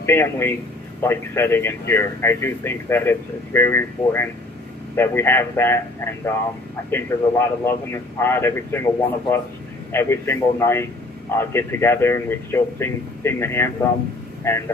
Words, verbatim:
family-like setting in here. I do think that it's, it's very important that we have that, and um, I think there's a lot of love in this pod. Every single one of us, every single night, uh, get together and we still sing sing the anthem, and